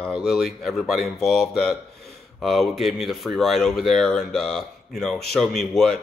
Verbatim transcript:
uh, Lily, everybody involved that uh, gave me the free ride over there and, uh, you know, showed me what